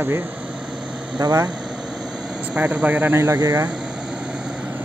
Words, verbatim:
भी दवा स्पाइडर वगैरह नहीं लगेगा।